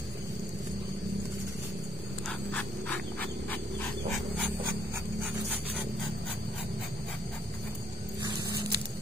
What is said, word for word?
(no speech)